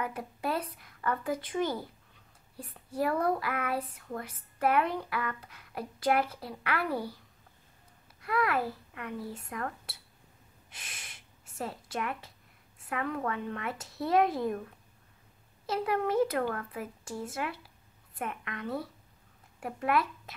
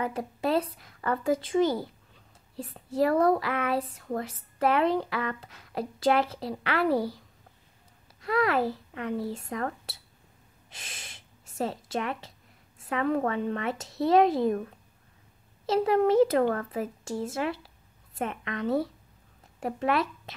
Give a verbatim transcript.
at the base of the tree. His yellow eyes were staring up at Jack and Annie. "Hi," Annie shouted. "Shh," said Jack. "Someone might hear you." "In the middle of the desert," said Annie. The black